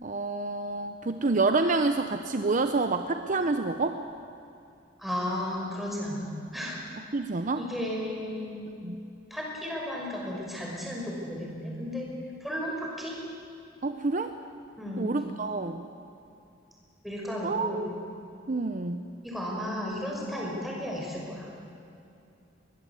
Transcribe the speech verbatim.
어, 보통 여러 명이서 같이 모여서 막 파티하면서 먹어? 아, 그러진 않아. 그러지 않아? 이게 파티라고 하니까 뭔데 잔치는 또 모르겠네. 근데 별로 딱히? 어, 그래? 어렵다. 음, 밀가루고 응. 이거 아마 이런 스타일 이탈리아에 있을 거야.